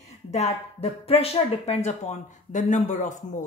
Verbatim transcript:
that the pressure depends upon the number of moles.